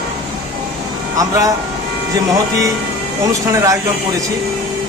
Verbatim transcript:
আমরা যে মহতী অনুষ্ঠানের আয়োজন করেছি